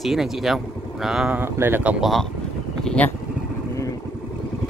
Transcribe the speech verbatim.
Xí này chị thấy không? Đó, đây là cổng của họ chị nhá.